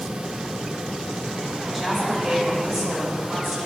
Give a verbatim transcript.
Jasper gave